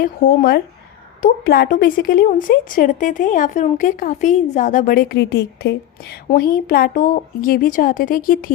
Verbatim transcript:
Homer, तो प्लेटो basically उनसे चिढ़ते थे या फिर उनके काफ़ी ज़्यादा बड़े क्रिटिक थे। वहीं प्लेटो ये भी चाहते थे कि